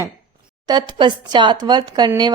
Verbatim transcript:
तत्पश्चात व्रत करने